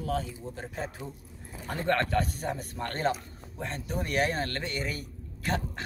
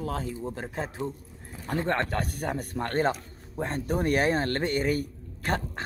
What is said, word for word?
الله وبركاته. أنا قاعد عبد العزيز أحمد إسماعيل waxaan doonayaa inaan laba eray ka